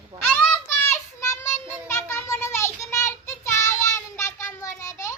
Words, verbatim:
Hello guys, നമ്മൾ ഉണ്ടാക്കാൻ പോണ വൈകുന്നേരത്തെ ചായ ആണ് ഉണ്ടാക്കാൻ പോണത്.